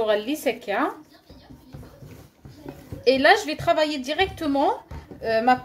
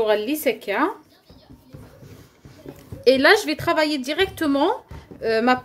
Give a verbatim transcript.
Et là, je vais travailler directement euh, ma